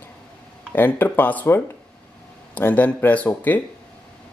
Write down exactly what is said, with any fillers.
Enter password and then press OK.